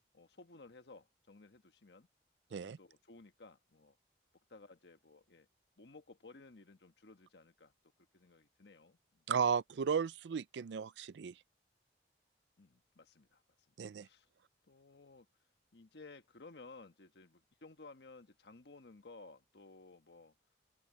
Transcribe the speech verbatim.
어 소분을 해서 정리를 해 두시면 네. 또 좋으니까 뭐 먹다가 이제 뭐 예 '못 먹고 버리는 일은 좀 줄어들지 않을까.' 또 그렇게 생각이 드네요. 음. 아 그럴 수도 있겠네요 확실히. 음 맞습니다, 맞습니다. 네네. 또 이제 그러면 이제 이제 뭐 이 정도 하면 이제 장 보는 거 또 뭐